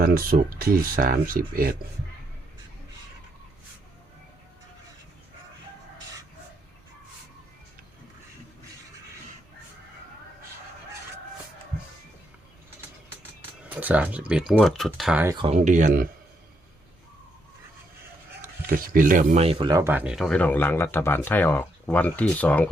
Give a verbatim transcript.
วันศุกร์ที่สามสิบเอ็ดสามสิบเอ็ดงวดสุดท้ายของเดือนก็จะไปเริ่มใหม่ผลแล้วบาทนี่ต้องไปลองหลังรัฐบาลไทยออกวันที่สอง